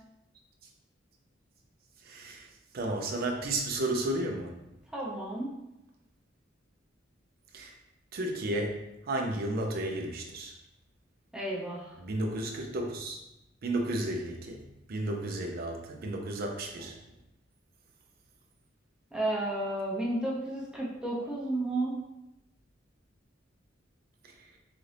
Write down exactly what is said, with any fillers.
Tamam, sana pis bir soru soruyor mu? Tamam. Türkiye hangi yıl NATO'ya girmiştir? Eyvah. bin dokuz yüz kırk dokuz, bin dokuz yüz elli iki, bin dokuz yüz elli altı, bin dokuz yüz altmış bir. Ee, bin dokuz yüz kırk dokuz mu?